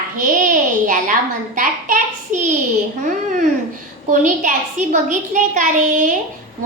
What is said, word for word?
आहे याला म्हणतात टॅक्सी. हम्म कोणी टॅक्सी बघितले का रे?